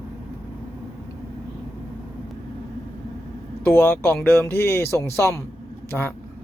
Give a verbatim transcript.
ตัวกล่องเดิมที่ส่งซ่อมนะฮะ